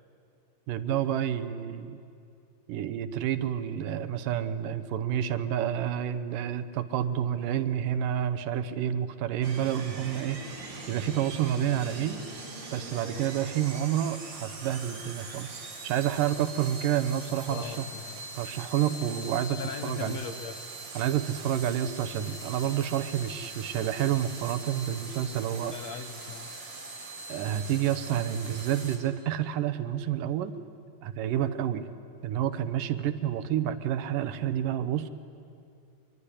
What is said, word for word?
بيبدأوا بقى ي- ي- يتريدوا ال- مثلا الانفورميشن بقى، التقدم العلمي هنا، مش عارف ايه، المخترعين بدأوا ان هم ايه، يبقى في تواصل ما بين العالمين. بس بعد كده بقى في مؤامرة هتبهدل الدنيا خالص. مش عايز احرق لك اكتر من كده، لان انا بصراحة اه. هرشح هرشحه لك و- وعايزك انا عايز تتفرج عليه. اكمله بجد. انا عايزك تتفرج عليه اصلا، عشان انا برضو شرحي مش مش هيبقى حلو مقارنة بالمسلسل. هو لا لا، عايز اسمعه. آه، هتيجي يا اسطى، يعني بالذات بالذات اخر حلقه في الموسم الاول هتعجبك قوي، لان هو كان ماشي بريتم بطيء. بعد كده الحلقه الاخيره دي بقى بص،